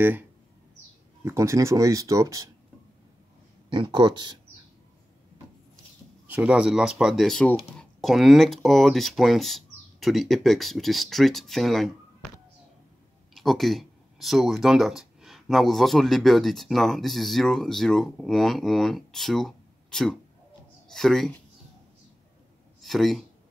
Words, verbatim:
you continue from where you stopped and cut. So that's the last part there. So connect all these points to the apex with a straight thin line. Okay, so we've done that. Now we've also labeled it. Now this is zero, zero, one, one, two, two, three, three,